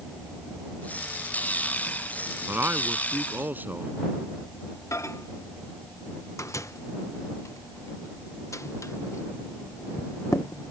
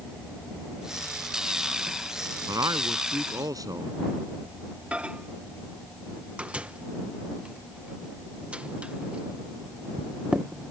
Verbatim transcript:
But I will speak also.